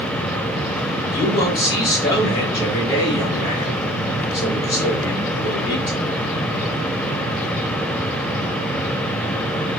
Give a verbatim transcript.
You won't see Stonehenge every day, young man, so the custodian will read to you.